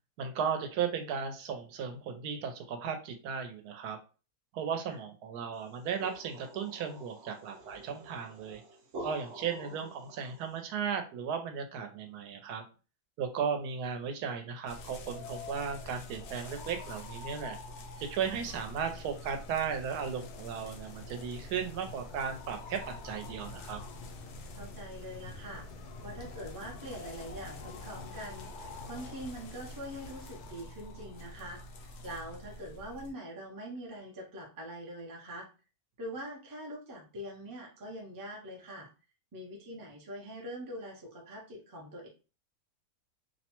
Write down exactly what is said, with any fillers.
มันก็จะช่วยเป็นการส่งเสริมผลดีต่อสุขภาพจิตได้อยู่นะครับเพราะว่าสมองของเราอะมันได้รับสิ่งกระตุ้นเชิงบวกจากหลากหลายช่องทางเลยก็อย่างเช่นในเรื่องของแสงธรรมชาติหรือว่าบรรยากาศใหม่ๆอะครับแล้วก็มีงานวิจัยนะครับเขาค้นพบว่าการเปลี่ยนแปลงเล็กๆเหล่านี้เนี่ยแหละจะช่วยให้สามารถโฟกัสได้และอารมณ์ของเราเนี่ยมันจะดีขึ้นมากกว่าการปรับแค่ปัจจัยเดียวนะครับ เข้าใจเลยละค่ะว่าถ้าเกิดว่าเปลี่ยนหลายๆอย่างพร้อมๆกันบางทีมันก็ช่วยให้รู้สึกดีขึ้นจริงนะคะแล้วถ้าเกิดว่าวันไหนเราไม่มีแรงจะปรับอะไรเลยล่ะคะหรือว่าแค่ลุกจากเตียงเนี่ยก็ยังยากเลยค่ะมีวิธีไหนช่วยให้เริ่มดูแลสุขภาพจิตของตัวเอง